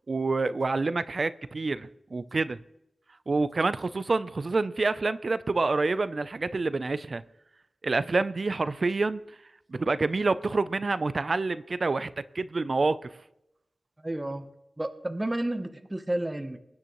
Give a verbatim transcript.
و- وأعلمك حاجات كتير وكده. وكمان خصوصا خصوصا في افلام كده بتبقى قريبة من الحاجات اللي بنعيشها. الافلام دي حرفيا بتبقى جميلة وبتخرج منها متعلم كده واحتكيت بالمواقف. ايوه ب- طب بما انك بتحب الخيال العلمي،